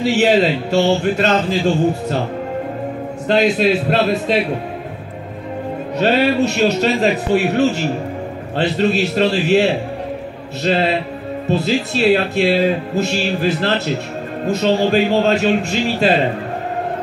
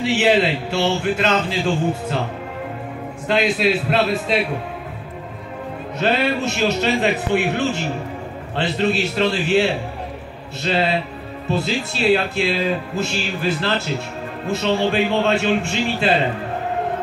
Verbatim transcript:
Jeleń to wytrawny dowódca. Zdaje sobie sprawę z tego, że musi oszczędzać swoich ludzi, ale z drugiej strony wie, że pozycje, jakie musi im wyznaczyć, muszą obejmować olbrzymi teren.